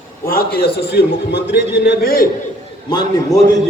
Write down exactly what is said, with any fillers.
वहाँ के यशस्वी मुख्यमंत्री जी ने भी माननीय मोदी जी